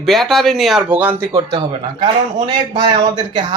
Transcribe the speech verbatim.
battery নিয়ে আর ভোগান্তি করতে হবে না, কারণ অনেক ভাই আমাদেরকে